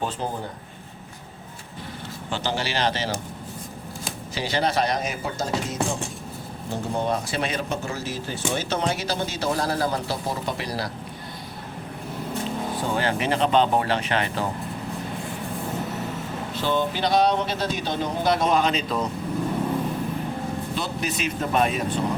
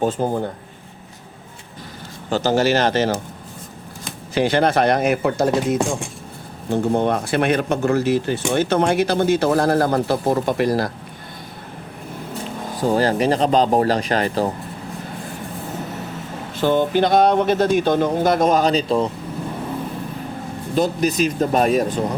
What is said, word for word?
Post mo muna. So, tanggalin natin, no. Sensya na, sayang effort talaga dito nung gumawa. Kasi mahirap mag-roll dito, eh. So, ito, makikita mo dito, wala na laman to. Puro papel na. So, ayan. Ganyan kababaw lang siya, ito. So, pinaka-maganda dito, no, kung gagawa ka nito, don't deceive the buyer. So,